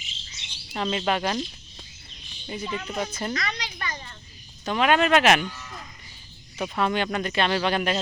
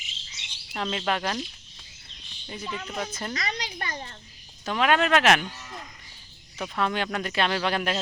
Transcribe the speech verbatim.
আমের বাগান, এই যে দেখতে পাচ্ছেন। তোমার আমের বাগান? তো ফার্মে আপনাদেরকে আমের বাগান দেখা